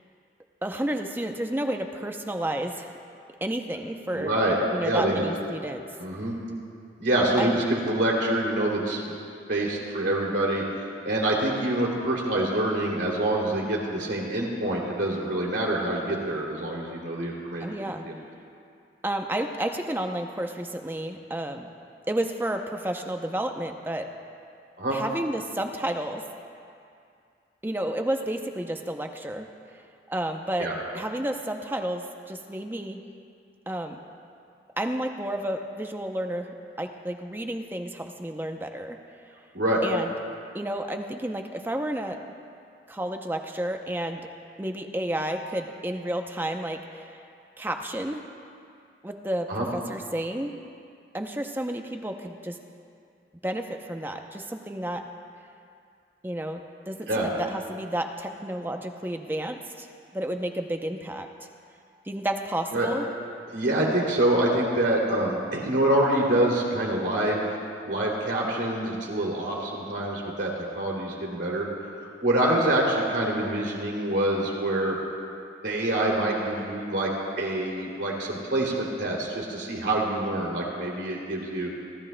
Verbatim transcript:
hundreds of students, there's no way to personalize anything for, Right, you know, yeah, that they many just students. mhm. Yeah, so you I just get the lecture, you know, that's based for everybody, and I think even with the personalized learning, as long as they get to the same endpoint, it doesn't really matter how you get there as long as you know the Oh, information you yeah. need. Um, I I took an online course recently, um, it was for professional development, but Uh-huh. having the subtitles, you know, it was basically just a lecture, um, but Yeah. having those subtitles just made me, um I'm, like, more of a visual learner, I like, reading things helps me learn better, Right, right. and, you know, I'm thinking, like, if I were in a college lecture and maybe A I could, in real time, like, caption what the Uh-huh. professor's saying, I'm sure so many people could just benefit from that, just something that, you know, doesn't seem like that Yeah. has to be that technologically advanced, but it would make a big impact. Do you think that's Right. possible? Yeah, I think so. I think that, um, you know, it already does kinda live live captions. It's a little off sometimes, but that technology is getting better. What I was actually kind of envisioning was where the A I might give you, like, a like, some placement tests just to see how you learn, like, maybe it gives you